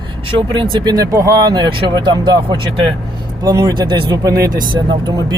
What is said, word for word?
що в принципі непогано, якщо ви там да, хочете, плануєте десь зупинитися на автомобілі.